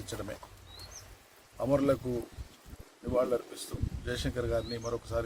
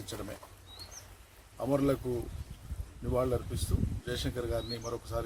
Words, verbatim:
ఇచ్చడమే. అమరులకు నివాళులర్పిస్తూ జయశంకర్ గారిని మరొకసారి